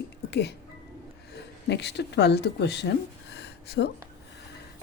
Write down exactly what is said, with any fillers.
Okay, next twelfth question. So